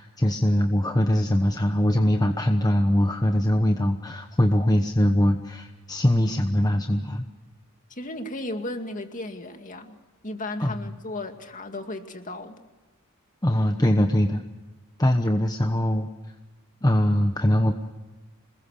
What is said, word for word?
就是我喝的是什么茶，我就没法判断我喝的这个味道会不会是我心里想的那种啊。其实你可以问那个店员呀，一般他们哦做茶都会知道的。哦，对的对的，但有的时候，嗯、可能我